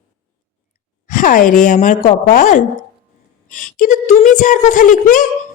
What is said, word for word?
হায় রে আমার কপাল! কিন্তু তুমি যার কথা লিখবে